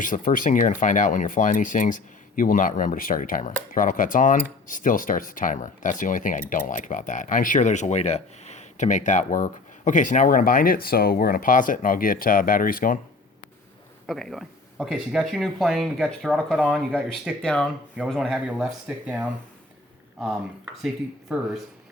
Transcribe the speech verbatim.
So the first thing you're going to find out when you're flying these things, you will not remember to start your timer. Throttle cuts on, still starts the timer. That's the only thing I don't like about that. I'm sure there's a way to, to make that work. Okay, so now we're going to bind it. So we're going to pause it, and I'll get uh, batteries going. Okay, going. Okay, so you got your new plane, you got your throttle cut on, you got your stick down. You always want to have your left stick down. Um, safety first.